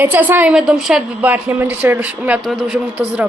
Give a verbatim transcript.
Czasami będą przerwy, bo jak nie będzie czegoś umiał, to będę musiał mu to zrobić.